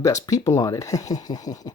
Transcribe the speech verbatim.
best people on it.